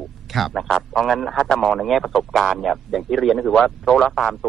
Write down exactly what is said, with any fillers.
นะครับเพราะงั้นถ้าจะมองในแง่ประสบการณ์เนี่ยอย่างที่เรียนก็คือว่าโซลาร์ฟาร์ม